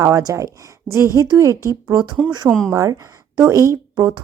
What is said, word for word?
পাওয়া যায়। যেহেতু এটি প্রথম সোমবার, তো এই প্রথম